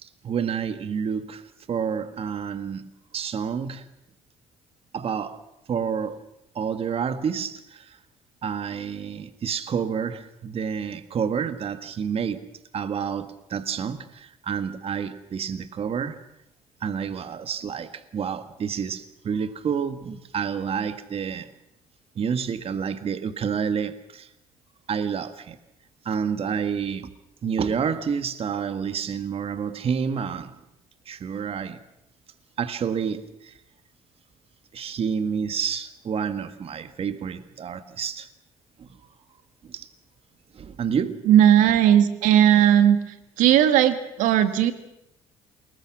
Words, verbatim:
when I look for an song about for other artists, I discovered the cover that he made about that song, and I listened the cover, and I was like, "Wow, this is really cool." I like the music. I like the ukulele. I love him, and I knew the artist. I listened more about him, and sure, I actually him is one of my favorite artists. And you? Nice. And do you like or do you